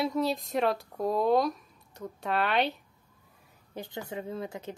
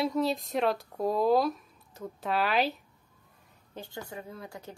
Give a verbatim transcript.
Następnie w środku, tutaj, jeszcze zrobimy takie